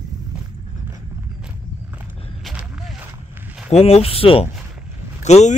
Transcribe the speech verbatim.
공 없어. 그